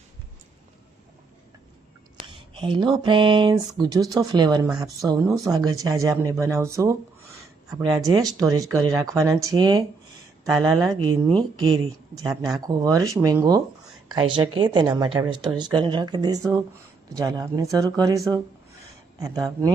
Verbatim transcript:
Hello friends, ગુજુસો ફ્લેવરમાં આપ સૌનું સ્વાગત છે। આજે આપણે બનાવશું આપણે આજે સ્ટોરેજ કરી રાખવાના છીએ તાલાલા ગીરની કેરી, જે આપણે આખો વર્ષ મેંગો ખાઈ શકીએ તેના માટે આપણે સ્ટોરેજ કરીને રાખી દઈશું। તો ચાલો આપણે શરૂ કરીશું। આ તો આપણે